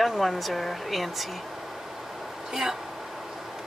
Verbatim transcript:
Young ones are antsy. Yeah.